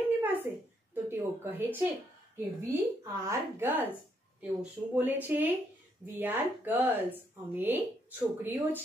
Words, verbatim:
એમની પાસે? તો તેઓ કહે છે કે વી આર ગર્લ્સ. તેઓ શું બોલે છે? We are girls. અમે છોકરીઓ છીએ.